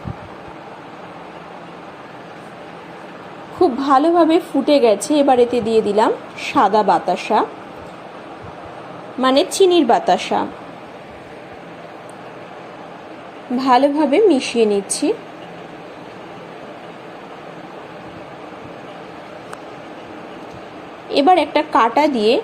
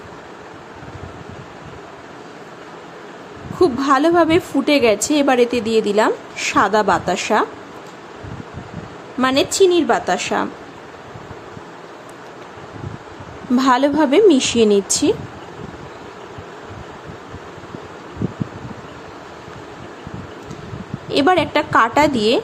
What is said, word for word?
খুব ভালোভাবে ফুটে গেছে। এবার এতে দিয়ে দিলাম সাদা বাতাসা, মানে চিনির বাতাসা। ভালোভাবে মিশিয়ে নিচ্ছি। এবার একটা কাঁটা দিয়ে